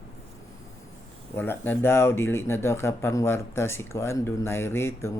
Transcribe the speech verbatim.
Wala na daw, dili na daw kapangwarta si kuan, dunay rate